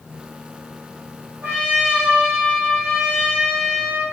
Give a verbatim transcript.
(no speech)